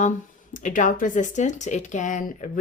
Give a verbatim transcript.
Um, drought resistant. It can